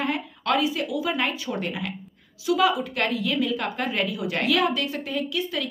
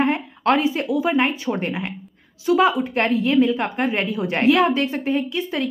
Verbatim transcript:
है और इसे ओवरनाइट छोड़ देना है। सुबह उठकर ये मिल्क आपका रेडी हो जाएगा। ये आप देख सकते हैं किस तरीके